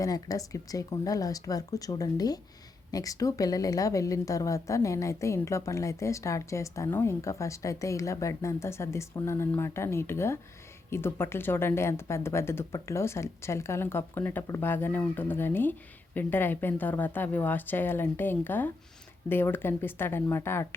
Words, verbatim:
నేను ఎక్కడ స్కిప్ చేయకుండా లాస్ట్ వరకు చూడండి. నెక్స్ట్ పిల్లలు ఇలా వెళ్ళిన తర్వాత నేనైతే ఇంట్లో పనులు అయితే స్టార్ట్ చేస్తాను. ఇంకా ఫస్ట్ అయితే ఇలా బెడ్ అంతా సర్దిసుకున్నాను అనమాట నీట్గా. ఈ దుప్పట్లు చూడండి ఎంత పెద్ద పెద్ద దుప్పట్లు. చలికాలం కప్పుకునేటప్పుడు బాగానే ఉంటుంది, కానీ వింటర్ అయిపోయిన తర్వాత అవి వాష్ చేయాలంటే ఇంకా దేవుడు కనిపిస్తాడనమాట.